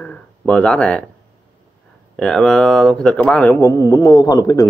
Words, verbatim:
mở giá rẻ. Khi thật các bác này muốn muốn mua phong được cái đường